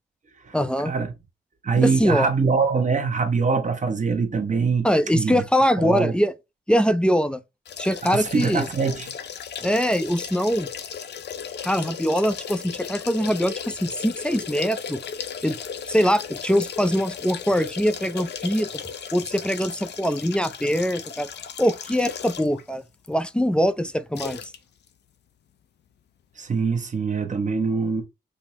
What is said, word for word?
Aham. cara. Aí Assim, a ó. rabiola, né? A rabiola para fazer ali também, Ah, é isso que de, eu ia de falar agora. E carol, a, e a rabiola? Tinha cara as fitas que. cassete. É, ou senão. Cara, rabiola, tipo assim, tinha cara que fazia rabiola, tipo assim, cinco seis metros. Ele- sei lá, tinha uns que faziam uma, uma cordinha pregando fita, outros ia pregando sacolinha aberta, cara. Pô, que época boa, cara. Eu acho que não volta essa época mais. Sim, sim, é também não.